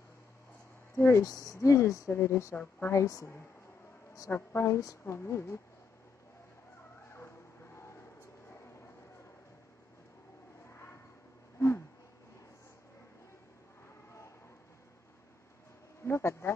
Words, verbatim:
There is, this is really surprising. Surprise for me. Hmm. Look at that.